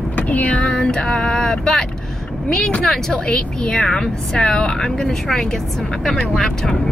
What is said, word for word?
And, uh, but meeting's not until eight p m So I'm gonna try and get some, I've got my laptop.